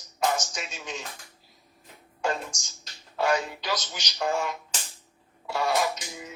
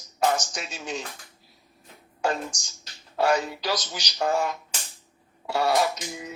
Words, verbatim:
uh, steady me. And I just wish her uh, happy